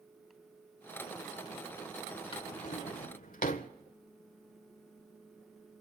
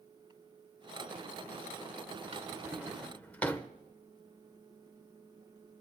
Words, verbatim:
(no speech)